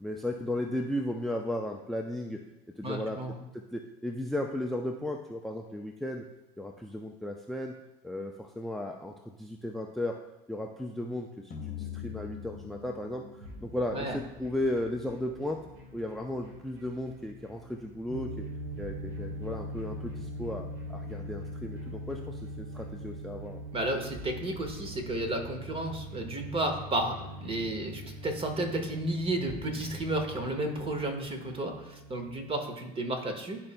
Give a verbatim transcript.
Mais c'est vrai que dans les débuts, il vaut mieux avoir un planning et te dire, Ouais, voilà, peut-être clairement. peut-être les et viser un peu les heures de pointe, tu vois? Par exemple, les week-ends, il y aura plus de monde que la semaine, heu, forcément à entre dix-huit et vingt heures, il y aura plus de monde que si tu te stream à huit heures du matin, par exemple. Donc voilà, essaie de Ouais. trouver, heu, les heures de pointe où il y a vraiment le plus de monde qui est qui est rentré du boulot, qui est qui est qui est qui est voilà, un peu un peu dispo à à regarder un stream et tout. Donc ouais, je pense que c'est une stratégie aussi à avoir. Bah, là où c'est technique aussi, c'est qu'il y a de la concurrence. Bah, d'une part, par les peut-être centaines, peut-être les milliers de petits streamers qui ont le même projet ambitieux que toi. Donc d'une part, il faut que tu te démarques là-dessus